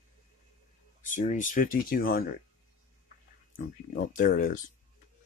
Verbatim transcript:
Series fifty-two hundred. Oh, there it is.